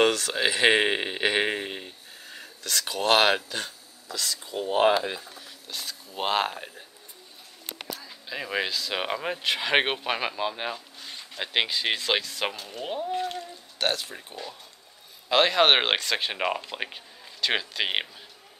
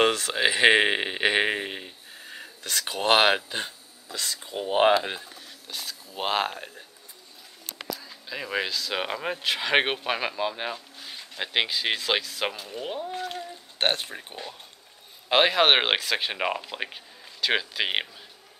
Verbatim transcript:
Hey, hey, the squad, the squad, the squad. Anyways, so I'm gonna try to go find my mom now. I think she's like somewhat. That's pretty cool. I like how they're like sectioned off like to a theme.